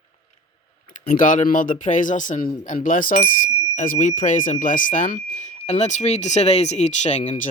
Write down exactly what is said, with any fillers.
And God and Mother praise us and, and bless us as we praise and bless them. And let's read today's I Ching and just